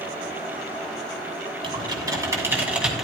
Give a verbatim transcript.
(no speech)